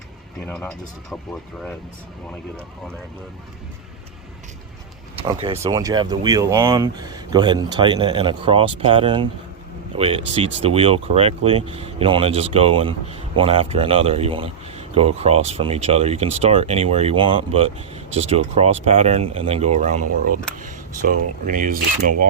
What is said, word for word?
You know, not just a couple of threads. You want to get it on there good. Okay, so once you have the wheel on, go ahead and tighten it in a cross pattern. That way it seats the wheel correctly. You don't want to just go in one after another. You want to go across from each other. You can start anywhere you want, but just do a cross pattern and then go around the world. So we're going to use this Milwaukee.